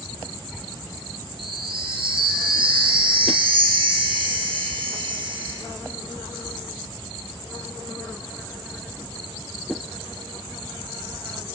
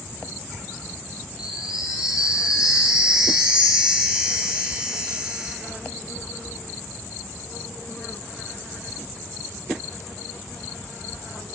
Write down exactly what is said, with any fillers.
(no speech)